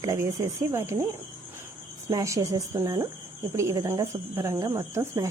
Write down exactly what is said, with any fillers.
ఇలా వేసేసి వాటిని స్మాష్ చేసేస్తున్నాను. ఇప్పుడు ఈ విధంగా శుభ్రంగా మొత్తం స్మాష్